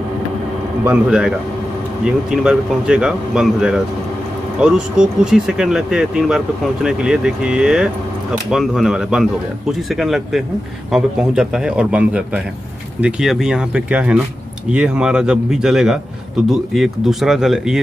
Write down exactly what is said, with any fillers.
बंद हो जाएगा। गेहूँ तीन बार पे पहुँचेगा, बंद हो जाएगा दोस्तों। और उसको कुछ ही सेकंड लगते हैं तीन बार पे पहुँचने के लिए। देखिए अब बंद होने वाला है, बंद हो गया। कुछ ही सेकंड लगते हैं, वहाँ पे पहुँच जाता है और बंद हो जाता है। देखिए अभी यहाँ पे क्या है ना, ये हमारा जब भी जलेगा तो दू, एक दूसरा जले ये